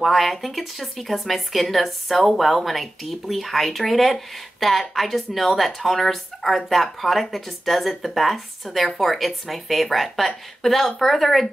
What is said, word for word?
Why? I think it's just because my skin does so well when I deeply hydrate it that I just know that toners are that product that just does it the best. So therefore it's my favorite. But without further ado,